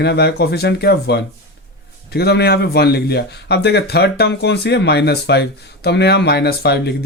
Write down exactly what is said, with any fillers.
ना Y coefficient क्या है वन, ठीक है, तो हमने यहाँ पे वन लिख लिया। अब देखिए थर्ड टर्म कौन सी है माइनस फाइव, तो हमने यहाँ माइनस फाइव लिख दिया।